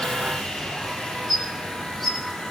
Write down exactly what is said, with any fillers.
(no speech)